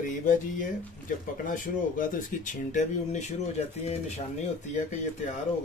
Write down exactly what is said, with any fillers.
करीब है जी। ये जब पकना शुरू होगा तो इसकी छींटें भी उड़नी शुरू हो जाती हैं, निशानी होती है कि ये तैयार हो